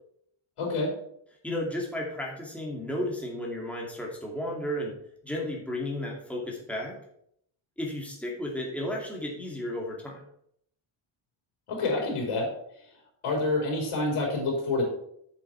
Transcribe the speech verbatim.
Okay. You know, just by practicing noticing when your mind starts to wander and gently bringing that focus back, if you stick with it, it'll actually get easier over time. Okay, I can do that. Are there any signs I can look for to